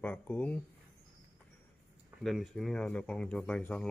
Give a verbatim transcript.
bakung, dan di sini ada kongco Taishan